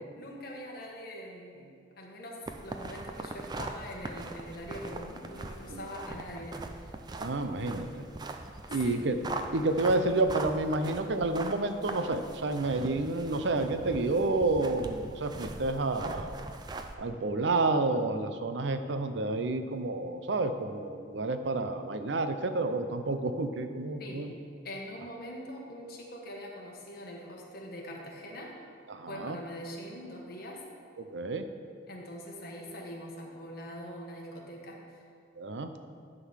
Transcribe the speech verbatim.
Nunca vi a nadie, al menos los momentos que yo estaba en el, en el área, no usaba a nadie. Ah, imagínate. Y que, y que te iba a decir yo, pero me imagino que en algún momento, no sé, o sea, en Medellín, no sé, alguien te guió, o sea, fuiste a, al poblado, a las zonas estas donde hay como, ¿sabes? Como lugares para bailar, etcétera, o tampoco, ¿qué? ¿Cómo, cómo? Sí, en un momento un chico que había conocido en el hostel de Cartagena fue para Ajá, Medellín dos días, ok, entonces ahí salimos al poblado, a una discoteca. ya.